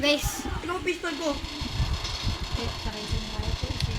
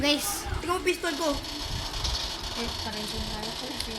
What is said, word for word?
Guys, anong pistol ko? Eh, pakinsin tayo po.